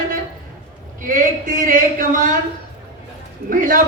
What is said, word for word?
एक तीर एक कमान महिला